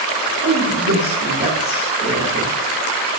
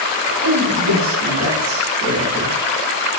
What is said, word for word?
Oh, yes, let's go ahead.